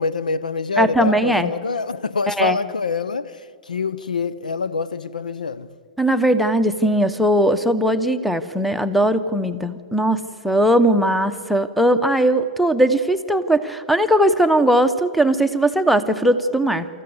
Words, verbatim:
Mãe também é É, parmegiana, tá? também Pode falar é. com ela. Pode É. falar com ela que o que ela gosta é de parmegiana. Mas na verdade, assim, eu sou, eu sou boa de garfo, né? Adoro comida. Nossa, amo massa, amo. Ah, eu tudo. É difícil ter uma coisa. A única coisa que eu não gosto, que eu não sei se você gosta, é frutos do mar.